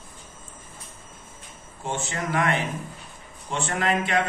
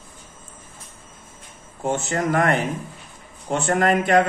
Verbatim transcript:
question nine question nine क्या